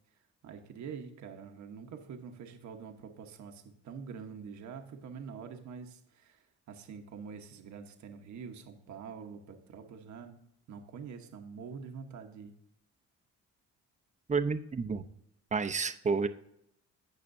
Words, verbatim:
Aí queria ir, cara. Eu nunca fui para um festival de uma proporção assim tão grande. Já fui para menores, mas assim como esses grandes que tem no Rio, São Paulo, Petrópolis, né? Não conheço, não. Morro de vontade de ir. Foi muito bom. Mas foi.